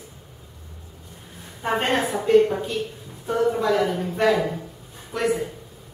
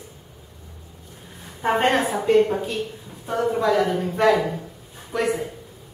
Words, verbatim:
Tá vendo essa pepa aqui, toda trabalhada no inverno? Pois é.